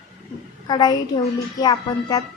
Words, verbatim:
कढई ठेवली की आपण त्यात